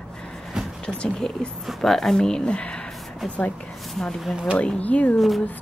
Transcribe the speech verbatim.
just in case. But I mean, it's like not even really used.